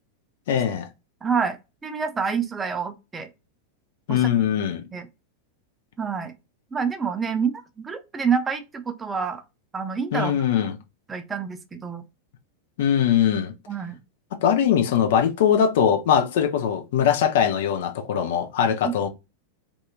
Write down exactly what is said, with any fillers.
ええ。はい。で、皆さん、あ、いい人だよっておうっしゃっん。て、はい。まあでもね、みんな、グループで仲いいってことは、あの、いいんうだろうん。とはいたんですけど、うん。はい。あと、ある意味、そのバリ島だと、まあ、それこそ村社会のようなところもあるかと